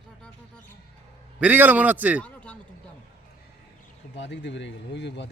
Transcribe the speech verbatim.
বেরিয়ে গেল মনে হচ্ছে। বাদিক দিয়ে বেরিয়ে গেল, ওই যে